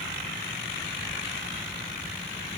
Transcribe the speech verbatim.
(no speech)